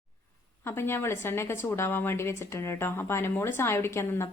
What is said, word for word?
അപ്പം ഞാൻ വെളിച്ചെണ്ണയൊക്കെ ചൂടാവാൻ വേണ്ടി വെച്ചിട്ടുണ്ട് കേട്ടോ. അപ്പോൾ അനുമോള് ചായ കുടിക്കാൻ നിന്നപ്പോൾ